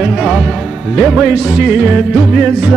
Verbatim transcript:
Le mă știe Dumnezeu.